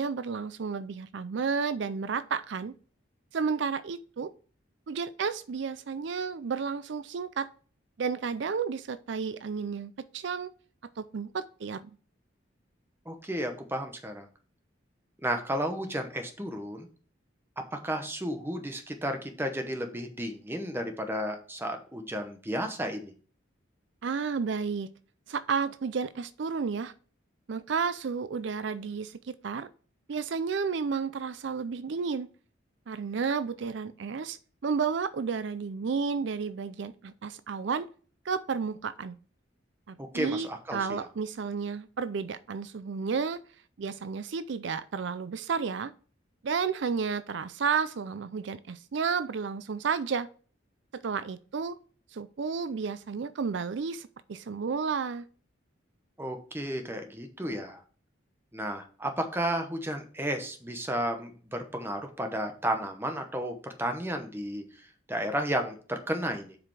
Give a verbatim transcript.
berlangsung lebih lama dan merata kan? Sementara itu, hujan es biasanya berlangsung singkat dan kadang disertai angin yang kencang ataupun petir. Oke, aku paham sekarang. Nah, kalau hujan es turun, apakah suhu di sekitar kita jadi lebih dingin daripada saat hujan biasa ini? Ah, baik. Saat hujan es turun ya, maka suhu udara di sekitar biasanya memang terasa lebih dingin karena butiran es membawa udara dingin dari bagian atas awan ke permukaan. Oke, Tapi masuk akal sih. kalau misalnya perbedaan suhunya biasanya sih tidak terlalu besar ya, dan hanya terasa selama hujan esnya berlangsung saja. Setelah itu, suhu biasanya kembali seperti semula. Oke, kayak gitu ya. Nah, apakah hujan es bisa berpengaruh pada tanaman atau pertanian di daerah yang terkena ini?